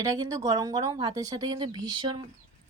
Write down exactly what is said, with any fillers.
এটা কিন্তু গরম গরম ভাতের সাথে কিন্তু ভীষণ